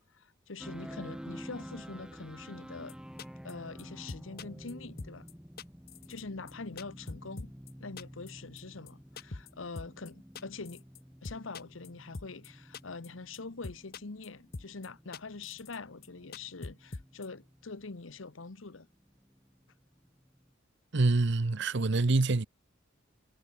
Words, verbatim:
就是你可能你需要付出的可能是你的呃一些时间跟精力，对吧？就是哪怕你没有成功，那你也不会损失什么，呃，可而且你相反，我觉得你还会呃你还能收获一些经验，就是哪哪怕是失败，我觉得也是这个这个对你也是有帮助的。嗯，是我能理解你。